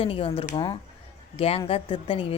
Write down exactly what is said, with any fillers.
திருத்தணிக்கு வந்திருக்கோம். கேங்காக திருத்தணிக்கு